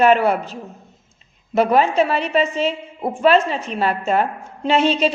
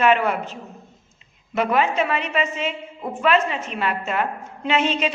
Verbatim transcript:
કારો આપજો. ભગવાન તમારી પાસે ઉપવાસ નથી માગતા, નહીં કે